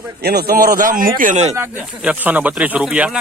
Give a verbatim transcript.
એનો તમારો દામ મૂકે નહીં એકસો ને બત્રીસ રૂપિયા